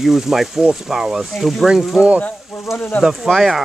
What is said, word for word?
use my force powers hey, to dude, bring forth running out, the fire.